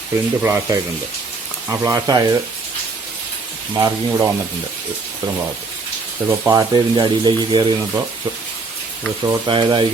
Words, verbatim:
Print flash ആയിട്ടുണ്ട്. ആ ഫ്ലാഷായ marking ഇവിടെ വന്നിട്ടുണ്ട് ഇത്രയും ഭാഗത്ത്. ചിലപ്പോൾ പാറ്റ ഇതിൻ്റെ അടിയിലേക്ക് കയറി നിന്നപ്പോൾ ഷോർട്ടായതായിരിക്കും.